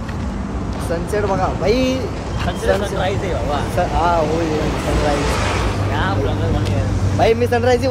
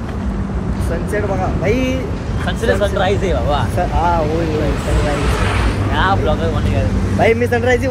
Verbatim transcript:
Sunset बघा भाई, sunrise आहे बाबा. हा होय सनराइज. हा ब्लॉगर म्हणजे भाई मी सनराइज